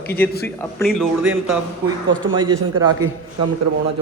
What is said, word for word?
ਕਿ ਜੇ ਤੁਸੀਂ ਆਪਣੀ ਲੋੜ ਦੇ ਮੁਤਾਬਕ ਕੋਈ ਕਸਟਮਾਈਜੇਸ਼ਨ ਕਰਾ ਕੇ ਕੰਮ ਕਰਵਾਉਣਾ